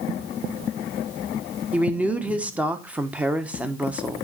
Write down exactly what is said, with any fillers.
He renewed his stock from Paris and Brussels.